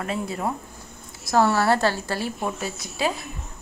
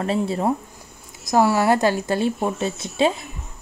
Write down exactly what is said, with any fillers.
உடைஞ்சிரும். So அங்கங்கே தள்ளி தள்ளி போட்டு வச்சுட்டு